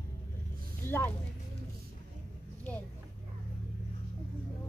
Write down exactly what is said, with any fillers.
Life. Yes.